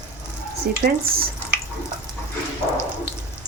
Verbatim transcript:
See friends,